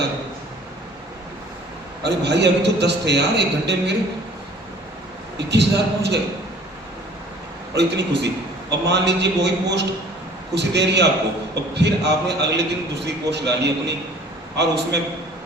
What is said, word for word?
अरे भाई अभी तो दस थे यार, एक घंटे में मेरे इक्कीस हजार पहुंच गए और इतनी खुशी। और मान लीजिए वही पोस्ट खुशी दे रही है आपको और फिर आपने अगले दिन दूसरी पोस्ट डाली अपनी और उसमें